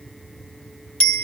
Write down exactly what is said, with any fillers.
(no speech)